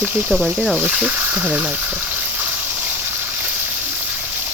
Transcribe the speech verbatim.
Recipe তোমাদের অবশ্যই ভালো লাগবে।